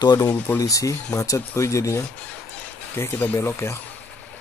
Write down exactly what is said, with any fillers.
Tuh ada mobil polisi, macet tuh jadinya. Oke, kita belok ya.